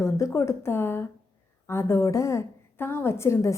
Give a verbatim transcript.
வந்து கொடுத்தா. அதோட தான் வச்சிருந்த